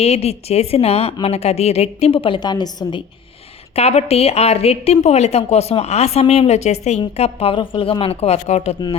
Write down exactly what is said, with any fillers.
ఏది చేసినా మనకు అది రెట్టింపు ఫలితాన్ని ఇస్తుంది. కాబట్టి ఆ రెట్టింపు ఫలితం కోసం ఆ సమయంలో చేస్తే ఇంకా పవర్ఫుల్గా మనకు వర్కౌట్ అవుతుంది.